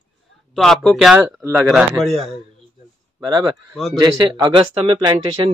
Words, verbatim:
तो आपको क्या लग रहा है? बढ़िया है, बराबर। जैसे अगस्त में प्लांटेशन